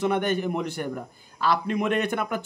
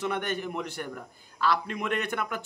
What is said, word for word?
ঘোষণা দেয় মৌলভী সাহেবরা। আপনি মরে গেছেন, আপনার